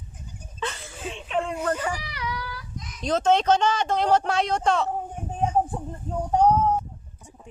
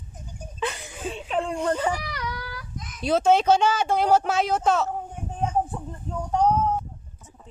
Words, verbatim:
Kaling mo na. Yuto iko na, itong imot maayo to. Hindi akong yuto.